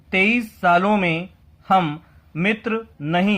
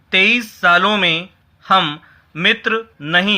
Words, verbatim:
तेईस सालों में हम मित्र नहीं